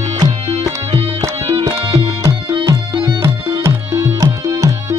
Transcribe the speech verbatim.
(no speech)